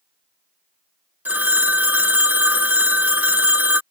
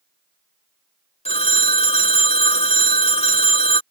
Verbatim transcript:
(no speech)